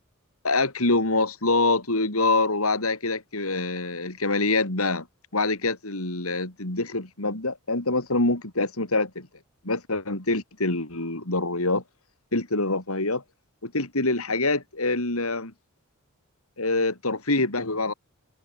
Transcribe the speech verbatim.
اكل ومواصلات وايجار، وبعدها كده الك- الكماليات بقى، وبعد كده ال- تدخر في مبدأ. يعني انت مثلا ممكن تقسمه ثلاث تلتات، مثلا تلت الضروريات، تلت للرفاهيات، وتلت للحاجات ال- الترفيه بقى بمعنى